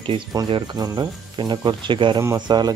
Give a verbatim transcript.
Teaspoon ചേർക്കുന്നുണ്ട്. പിന്നെ കുറച്ച് ഗരം മസാല